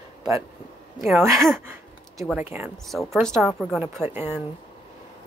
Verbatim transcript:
but, you know, do what I can. So first off, we're going to put in